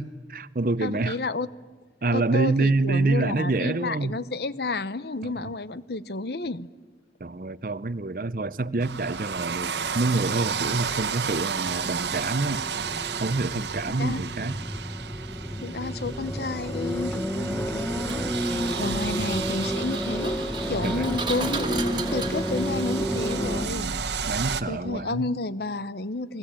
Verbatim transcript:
Ô tô kìa Không, mẹ. ý là ô À, ô là đi tô thì, đi kiểu đi đi như lại nó là, dễ, đi đúng lại hông? nó dễ dàng ấy, nhưng mà ông ấy vẫn từ chối ấy. Trời ơi, thôi mấy người đó thôi xách dép chạy cho rồi được. Mấy người đó là kiểu là không có sự à, đồng cảm á, không có sự thông cảm với người khác. Thì đa số con trai đi ở ngoài này thì sẽ như thế, kiểu Thật ra như bố từ trước tới nay nó như thế rồi. đáng Từ sợ thời quá. ông thời bà thì như thế.